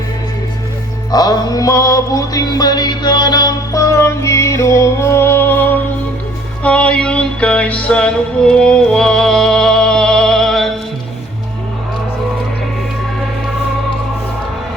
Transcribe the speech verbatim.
Ang mabuting balita ng Panginoon ayon kay San Juan.